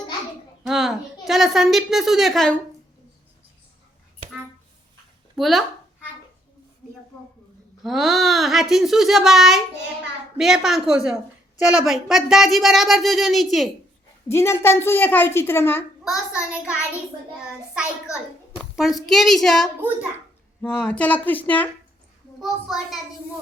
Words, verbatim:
હા ચાલો સંદીપને શું દેખાયું બોલો હા હાથીને શું છે ભાઈ બે પાંખો છે ચલો ભાઈ બધા જી બરાબર જોજો નીચે જીનલ તને શું દેખાયું ચિત્રમાં બસ અને ગાડી સાયકલ પણ કેવી છે હા ચલો કૃષ્ણા પોપટ